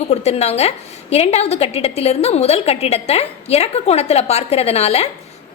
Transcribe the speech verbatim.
கொடுத்திருந்தாங்க. இரண்டாவது கட்டிடத்திலிருந்து முதல் கட்டிடத்தை இறக்க கோணத்தில் பார்க்கறதுனால